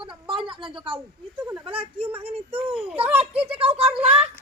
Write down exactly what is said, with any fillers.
Nak banyak belanja kau. Itu kau nak balaki mak kan itu. Tak laki cak kau Carla.